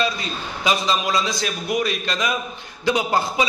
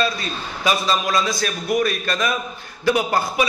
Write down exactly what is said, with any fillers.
دي تاسو دا مولانا صاحب ګورئ کنه د په خپل